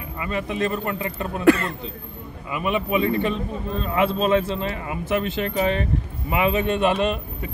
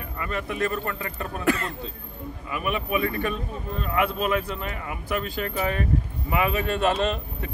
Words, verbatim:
आम्ही आता labour contractor पर्यंत बोलतोय, आम्हाला पॉलिटिकल आज बोलायचं नाही। आमचा विषय काय, मागं जे झालं ते